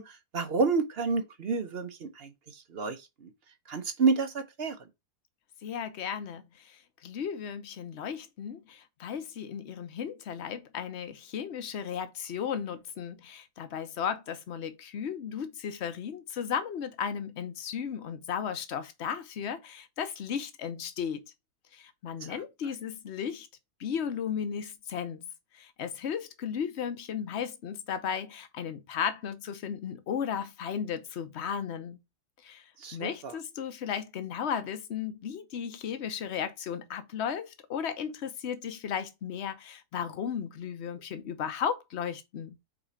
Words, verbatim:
Warum können Glühwürmchen eigentlich leuchten? Kannst du mir das erklären? Sehr gerne. Glühwürmchen leuchten, weil sie in ihrem Hinterleib eine chemische Reaktion nutzen. Dabei sorgt das Molekül Luciferin zusammen mit einem Enzym und Sauerstoff dafür, dass Licht entsteht. Man Sag nennt mal. dieses Licht Biolumineszenz. Es hilft Glühwürmchen meistens dabei, einen Partner zu finden oder Feinde zu warnen. Super. Möchtest du vielleicht genauer wissen, wie die chemische Reaktion abläuft oder interessiert dich vielleicht mehr, warum Glühwürmchen überhaupt leuchten?